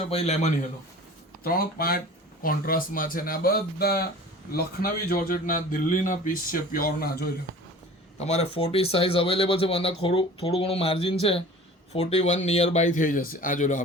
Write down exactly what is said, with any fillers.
પછી lemon yellow, ત્રણ પાંચ કોન્ટ્રાસ્ટમાં છે ને આ બધા લખનવી જોર્જેટના દિલ્હીના પીસ છે, પ્યોરના. જોઈ લો, તમારે ફોર્ટી સાઇઝ અવેલેબલ છે, પણ અંદર થોડું થોડું ઘણું માર્જિન છે, ફોર્ટી વન નિયર બાય થઈ જશે. આ જોઈ લો.